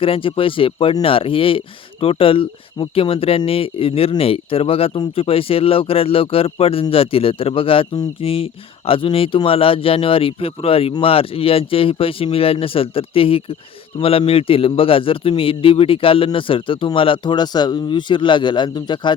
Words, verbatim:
शेतकऱ्यांचे पैसे पडणार हे टोटल मुख्यमंत्र्यांनी निर्णय. तर बघा तुमचे पैसे लवकरात लवकर पडून जातील. तर बघा तुमची अजूनही तुम्हाला जानेवारी फेब्रुवारी मार्च यांचेही पैसे मिळाले नसेल तर तेही तुम्हाला मिळतील. बघा जर तुम्ही डी बी टी काढलं नसेल तर तुम्हाला थोडासा उशीर लागेल आणि तुमच्या खात्यात